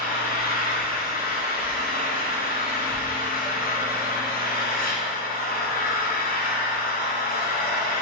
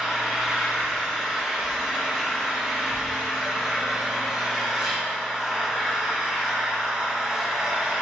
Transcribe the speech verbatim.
(no speech)